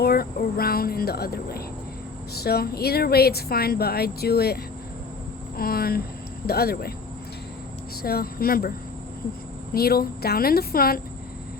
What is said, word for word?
or around in the other way. So either way it's fine, but I do it on the other way. So remember, needle down in the front,